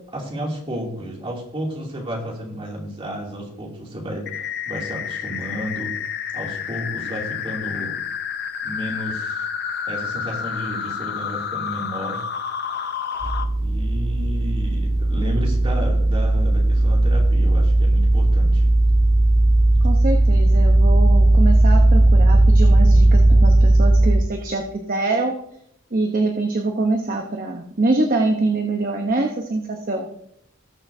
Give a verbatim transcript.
Assim, aos poucos, aos poucos você vai fazendo mais amizades, aos poucos você vai, vai se acostumando, aos poucos vai ficando menos, essa sensação de, de solidão vai ficando menor. E lembre-se da, da, da questão da terapia, eu acho que é muito importante. Com certeza, eu vou começar a procurar, pedir umas dicas para umas pessoas que eu sei que já fizeram e de repente eu vou começar para me ajudar a entender melhor, né, essa sensação.